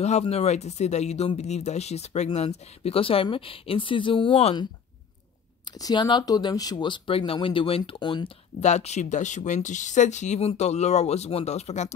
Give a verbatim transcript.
You have no right to say that you don't believe that she's pregnant, because I remember in season one, Tiana told them she was pregnant when they went on that trip that she went to. She said she even thought Laura was the one that was pregnant.